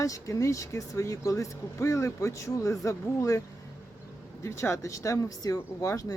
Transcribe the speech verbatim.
Книжки, нички свої колись купили, почули, забули. Дівчата, читаємо всі уважно.